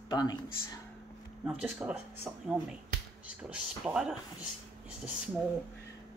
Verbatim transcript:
Bunnings. And I've just got a, something on me. Just got a spider, just, just a small